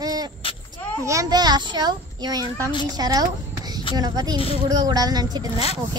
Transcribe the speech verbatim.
என் பேர் அஷோக். இவன் என் தம்பி ஷரவ். இவனை பற்றி இன்ட்ரோ கொடுக்க கூடாதுன்னு நினச்சிட்டு இருந்தேன். ஓகே.